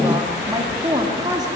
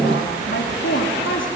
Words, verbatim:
My phone has